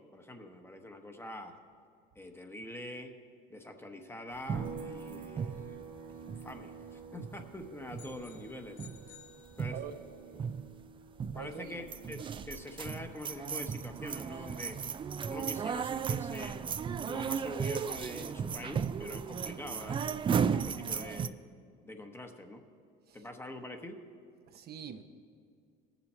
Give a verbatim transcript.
Por ejemplo, me parece una cosa eh, terrible, desactualizada y infame a todos los niveles. Entonces, parece que, es, que se suele dar como ese tipo de situaciones, ¿no? Donde uno quisiera sentirse como más orgulloso de su país, pero es complicado, ¿verdad? Este tipo de, de contrastes, ¿no? ¿Te pasa algo parecido? Sí.